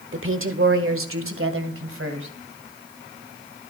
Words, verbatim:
The painted warriors drew together and conferred.